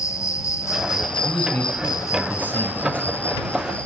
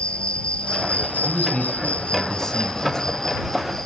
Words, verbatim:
I will always be hooked by the same pattern.